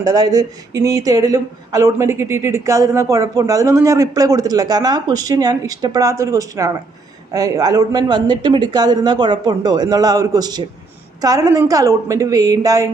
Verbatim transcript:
അതായത് ഇനി ഈ തേർഡിലും അലോട്ട്മെൻറ്റ് കിട്ടിയിട്ട് എടുക്കാതിരുന്ന കുഴപ്പമുണ്ട്, അതിനൊന്നും ഞാൻ റിപ്ലൈ കൊടുത്തിട്ടില്ല. കാരണം ആ ക്വസ്റ്റ്യൻ ഞാൻ ഇഷ്ടപ്പെടാത്തൊരു ക്വസ്റ്റ്യനാണ്. അലോട്ട്മെൻറ്റ് വന്നിട്ടും എടുക്കാതിരുന്ന കുഴപ്പമുണ്ടോ എന്നുള്ള ആ ഒരു ക്വസ്റ്റ്യൻ. കാരണം നിങ്ങൾക്ക് അലോട്ട്മെൻറ്റ് വേണ്ട